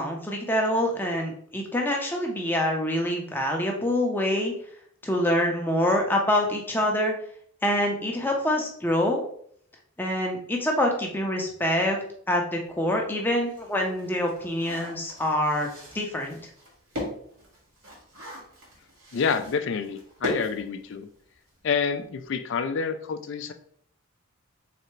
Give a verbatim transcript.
conflict at all, and it can actually be a really valuable way to learn more about each other, and it helps us grow. And it's about keeping respect at the core, even when the opinions are different. Yeah, definitely. I agree with you. And if we can learn how to disagree,